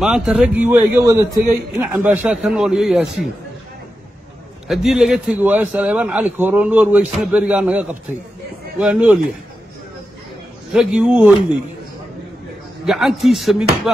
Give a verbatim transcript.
maanta raggii way iga wada tagay in cambaasha ka nool iyo yaasiin hadii laga tagay waa Saleeban Cali Kooro Norway isna bariga naga qabtay waa nool yahay raggii uu hooyday gacantiisa mid